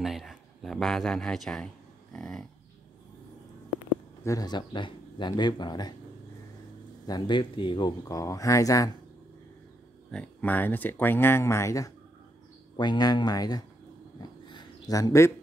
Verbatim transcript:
này là, là ba gian hai trái. Đấy. Rất là rộng. Đây, gian bếp của nó đây. Gian bếp thì gồm có hai gian. Đấy, mái nó sẽ quay ngang mái ra. Quay ngang mái ra. Đấy. Gian bếp